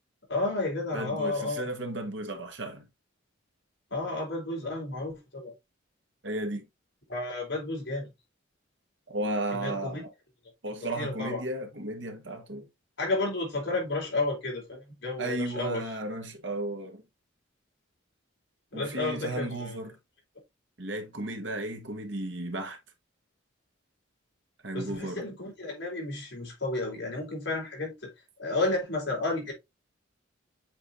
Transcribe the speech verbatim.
اه يا جدع، اه باد بويز، اه سلسله اه افلام باد بويز انا بعشقها. اه اه باد بويز، اه معروف طبعا. هي دي. آه باد بويز جامد. هو كمية كوميديا هو الصراحه خطيرة طبعا. كوميديا كوميديا بتاعته. حاجة برضو بتفكرك براش اور كده، فاهم جو راش ايوه، اور. رش اور. راش اور وفي ده ذا هانج كان. اوفر، اللي هي الكوميدي بقى، ايه، كوميدي بحت. هانج بس بحس اوفر. ان الكوميديا الاجنبي مش مش قوي قوي يعني، ممكن فعلا حاجات. اقول لك مثلا اه